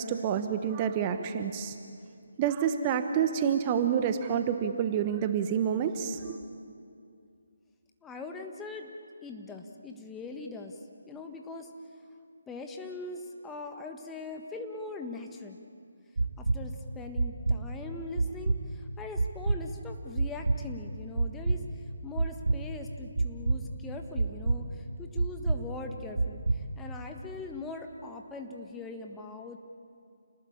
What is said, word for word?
to pause between the reactions. Does this practice change how you respond to people during the busy moments? I would answer it does. It really does. You know, because patience, uh, I would say, feel more natural. After spending time listening, I respond instead of reacting it. You know, there is more space to choose carefully, you know, to choose the word carefully. And I feel more open to hearing about